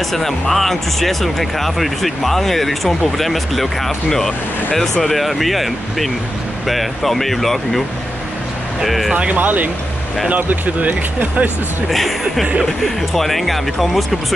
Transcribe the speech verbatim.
Han er meget entusiastisk omkring kaffe, fordi vi fik mange lektioner på, hvordan man skal lave kaffen og alt sådan noget der. Mere end, end hvad der var med i vloggen nu. Ja, vi snakker meget længe. Ja. Han er nok blevet klippet væk. Jeg tror en anden gang, vi kommer måske på